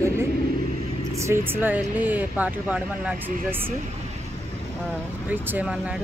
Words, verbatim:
స్ట్రీట్స్లో వెళ్ళి పాటలు పాడమన్నాడు Jesus, preach చేయమన్నాడు.